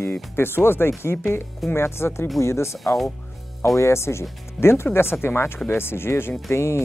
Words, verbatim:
pessoas da equipe com metas atribuídas ao, ao E S G. Dentro dessa temática do E S G, a gente tem